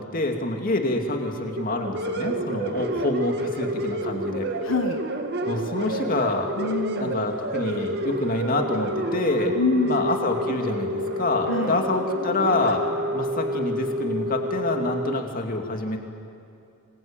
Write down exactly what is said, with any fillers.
でその家で作業する日もあるんですよね。そのホームオフィス的な感じで。はい。もうその日がなんか特に良くないなと思ってて、まあ朝起きるじゃないですか。で朝起きたら真っ先にデスクに向かってななんとなく作業を始め